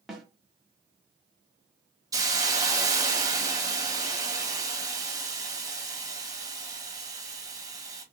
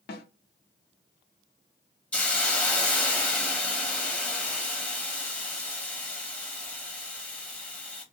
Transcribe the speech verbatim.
(no speech)